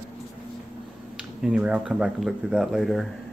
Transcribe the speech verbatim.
Anyway, I'll come back and look through that later.